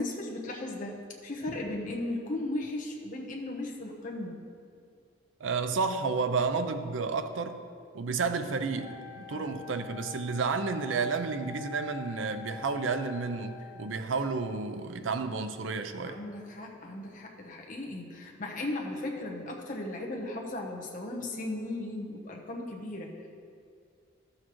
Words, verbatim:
بس مش بتلاحظ ده في فرق بين انه يكون وحش وبين انه مش في القمة؟ آه صح، هو بقى ناضج اكتر وبيساعد الفريق بطرق مختلفة، بس اللي زعلني ان الاعلام الانجليزي دايما بيحاول يقلل منه وبيحاولوا يتعاملوا بعنصرية شوية. عندك حق عندك حق، ده حقيقي. مع ان على فكرة من اكتر اللعيبة اللي حافظوا على مستواهم سنين وبأرقام كبيرة.